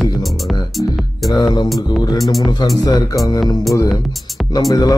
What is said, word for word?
ஏன்னா நம்மளுக்கு ஒரு ரெண்டு மூணு ஃபேன்ஸ் தான் இருக்காங்கன்னும் போது நம்ம இதெல்லாம்